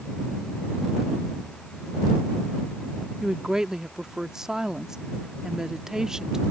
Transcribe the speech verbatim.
He would greatly have preferred silence and meditation to